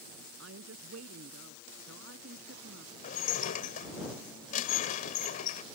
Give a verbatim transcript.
I am just waiting, though, so I can trip him up.